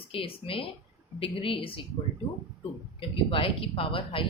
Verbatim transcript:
इस केस में degree is equal to to, क्योंकि y की पावर हाई